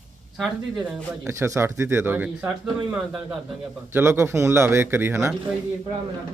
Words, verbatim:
ਸੱਠ ਦੀ ਦੇ ਦਾਂਗੇ ਭਾਜੀ। ਅੱਛਾ ਸੱਠ ਦੀ ਦੇ ਦੋਗੇ? ਹਾਂਜੀ ਸੱਠ ਤੋਂ ਹੀ ਮਾਨਤਾਨ ਕਰ ਦਾਂਗੇ ਆਪਾਂ। ਚਲੋ ਕੋ ਫੋਨ ਲਾਵੇ ਇੱਕ ਵਾਰੀ ਹਨਾ। ਭਾਈ ਵੀਰ ਭਰਾ ਮੇਰਾ